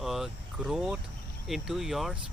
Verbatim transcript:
uh, growth into your